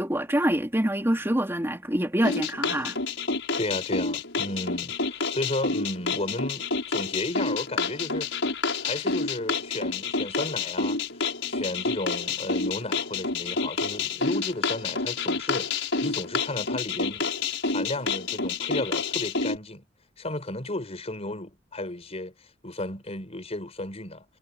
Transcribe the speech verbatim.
水果，这样也变成一个水果酸奶，也比较健康哈。对呀、啊，对呀、啊，嗯，所以说，嗯，我们总结一下，我感觉就是还是就是选选酸奶啊，选这种呃牛奶或者什么也好，就是优质的酸奶，它总是你总是看到它里面含量的这种配料表特别干净，上面可能就是生牛乳，还有一些乳酸呃有一些乳酸菌呢、啊。